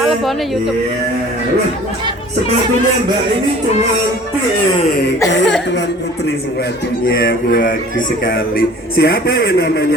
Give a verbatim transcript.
Teleponnya YouTube. Sepatunya Mbak ini cantik. Kalau Tuan Putri sepatunya bagus sekali. Siapa yang namanya?